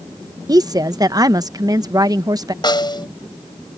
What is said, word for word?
He says that I must commence riding horseback.